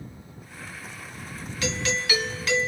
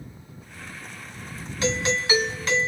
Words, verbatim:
(no speech)